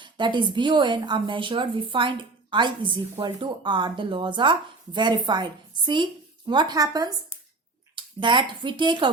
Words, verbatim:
that is B O N, are measured, we find I is equal to R. The laws are verified. See what happens, that we take a